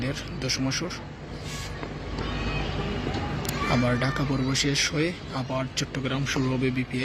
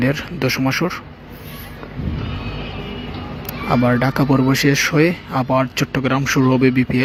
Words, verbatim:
এর দশম আসর আবার ঢাকা পর্ব শেষ হয়ে আবার চট্টগ্রাম শুরু হবে বিপিএল।